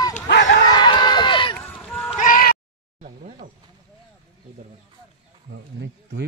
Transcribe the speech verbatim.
ini